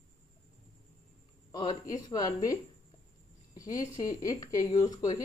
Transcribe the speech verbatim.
और इस बार भी ही सी इट के यूज़ को ही